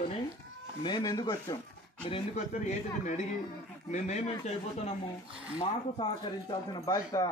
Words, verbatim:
మేము ఎందుకు వచ్చాం, మీరు ఎందుకు వచ్చారు, ఏంటిది అడిగి మేమేమేమి చేయబోతున్నాము, మాకు సహకరించాల్సిన బాధ్యత